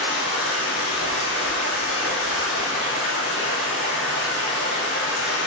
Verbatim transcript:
(no speech)